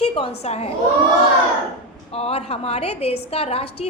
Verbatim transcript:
कि कौन सा है? और हमारे देश का राष्ट्रीय